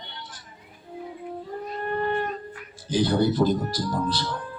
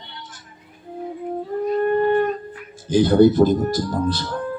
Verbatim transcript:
এইভাবেই পরিবর্তন মানুষ হয়।